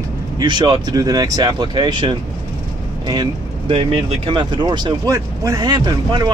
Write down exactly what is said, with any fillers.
You show up to do the next application, and they immediately come out the door saying, what what happened? Why do I